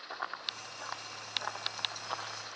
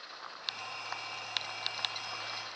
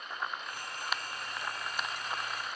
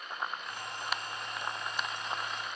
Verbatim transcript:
(no speech)